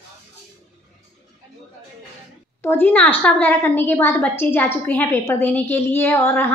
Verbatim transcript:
तो जी नाश्ता वगैरह करने के बाद बच्चे जा चुके हैं पेपर देने के लिए और